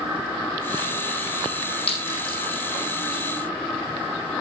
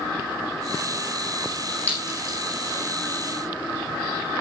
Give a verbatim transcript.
(no speech)